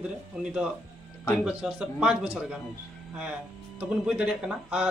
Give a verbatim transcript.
उन्नी दो तीन बছর से पाँच बছर गान हाँ तो बन बुझ दड़िया कना।